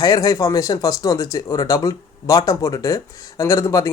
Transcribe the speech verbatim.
higher high formation first வந்துச்சு, ஒரு double bottom போட்டுட்டு அங்கேருந்து பார்த்தீங்கன்னா